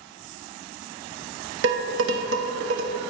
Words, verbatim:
(no speech)